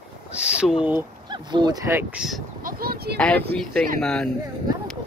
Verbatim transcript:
So, Vortex, everything, man.